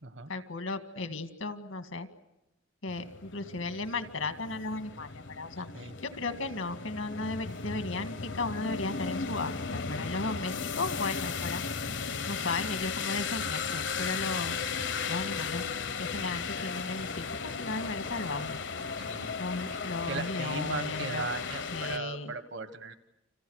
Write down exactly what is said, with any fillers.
Ajá. calculo, he visto, no sé, que inclusive le maltratan a los animales, ¿verdad? O sea, yo creo que no, que no, no debe- deberían, que cada uno debería estar en su hábitat, ¿verdad? Los domésticos, bueno, ¿verdad? No saben ellos cómo defenderse, pero los, los animales que generalmente tienen en el circo pues, son los animales salvajes, los, Que los lastima, que leones, los, daña para, sí, para poder tener